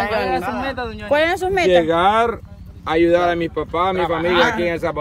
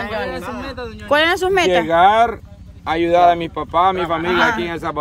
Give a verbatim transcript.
¿Cuáles eran sus metas, doña? ¿Cuáles eran sus metas? Llegar, ayudar a mi papá, a mi familia Ajá. aquí en El Salvador.